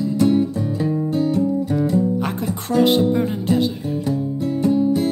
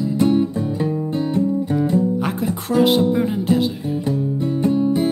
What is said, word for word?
I could cross a burning desert